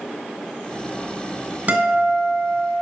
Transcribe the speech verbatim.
(no speech)